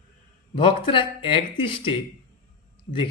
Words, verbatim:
ভক্তরা এক দৃষ্টে